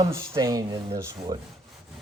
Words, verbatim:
stain in this wood.